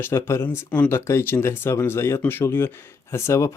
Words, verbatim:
Arkadaşlar paranız on dakika içinde hesabınıza yatmış oluyor. Hesaba